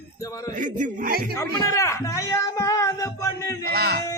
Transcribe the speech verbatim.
பண்ணு